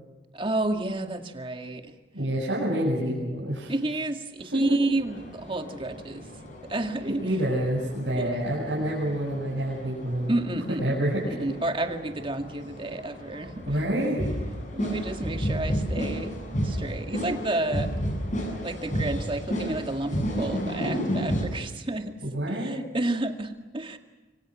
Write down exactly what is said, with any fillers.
Oh, yeah, that's right. Yeah, Charlemagne is evil. He is, he holds grudges. He does, but Yeah. I, I never want to like have beef with him Mm-mm-mm. ever. Or ever be the donkey of the day, ever. Right? Let me just make sure I stay straight. He's like the, like the Grinch. Like, he'll give me like a lump of coal if I act bad for Christmas. Right?